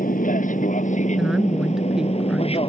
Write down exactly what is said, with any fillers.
And I'm going to peek right here.